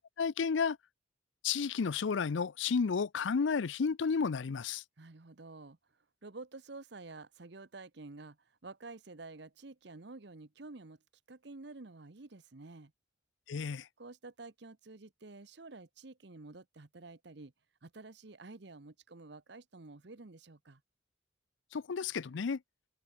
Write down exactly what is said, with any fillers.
体験が地域の将来の進路を考えるヒントにもなります。なるほど。ロボット操作や作業体験が若い世代が地域や農業に興味を持つきっかけになるのはいいですね。ええ、こうした体験を通じて将来地域に戻って働いたり、新しいアイデアを持ち込む若い人も増えるんでしょうか？そこですけどね。